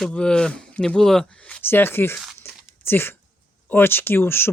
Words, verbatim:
щоб не було всяких цих очків, щоб